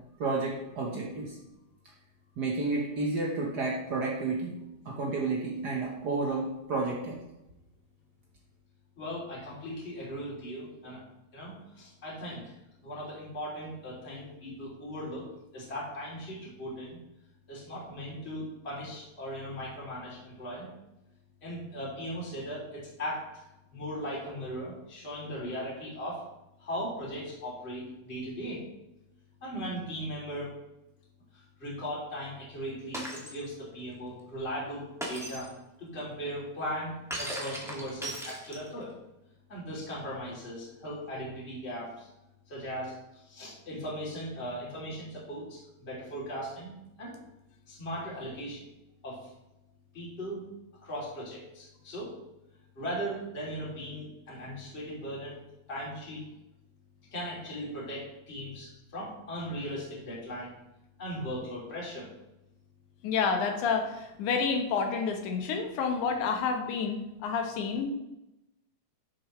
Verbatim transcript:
project objectives, making it easier to track productivity, accountability, and overall project health. Well, I completely agree with you, and you know, I think one of the important uh, thing people overlook is that timesheet reporting is not meant to punish or you know micromanage employee. In a P M O setup, it's act more like a mirror, showing the reality of how projects operate day to day. And when team member record time accurately, it gives the P M O reliable data to compare planned efforts versus actual effort. And this compromises health identity gaps such as information uh, information supports better forecasting and smarter allocation of people across projects. So rather than you know being an administrative burden, timesheet can actually protect teams from unrealistic deadline and workload pressure. Yeah, that's a very important distinction from what I have been, I have seen